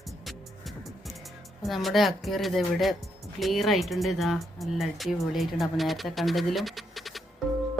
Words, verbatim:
അപ്പോൾ നമ്മുടെ അക്വേറിയം ഇതിവിടെ ക്ലിയർ ആയിട്ടുണ്ട്. ഇതാ നല്ല അടിപൊളിയായിട്ടുണ്ട്. അപ്പോൾ നേരത്തെ കണ്ടതിലും